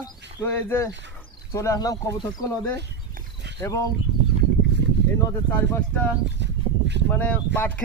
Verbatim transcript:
তো এই যে চলে আসলাম কপোতাক্ষ নদে এবং এই নদের চারপাশটা মানে পাট